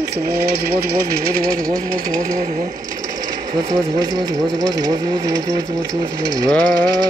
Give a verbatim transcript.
什么什么什么什么什么什么什么什么什么什么什么什么什么什么什么什么什么什么什么什么什么什么什么什么什么什么什么什么什么什么什么什么什么什么什么什么什么什么什么什么什么什么什么什么什么什么什么什么什么什么什么什么什么什么什么什么什么什么什么什么什么什么什么什么什么什么什么什么什么什么什么什么什么什么什么什么什么什么什么什么什么什么什么什么什么什么什么什么什么什么什么什么什么什么什么什么什么什么什么什么什么什么什么什么什么什么什么什么什么什么什么什么什么什么什么什么什么什么什么什么什么什么什么什么什么什么什么什么什么什么什么什么什么什么什么什么什么什么什么什么什么什么什么什么什么什么什么什么什么什么什么什么什么什么什么什么什么什么么么么么么么么么么么么么么么么么么么么么么么么么么么么么么么么么么么么么么么么么么么么么么